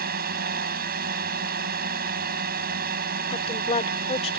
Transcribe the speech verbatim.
Captain Blood approached